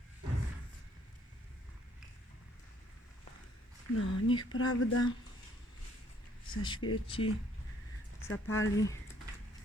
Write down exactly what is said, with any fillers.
No, niech prawda zaświeci, zapali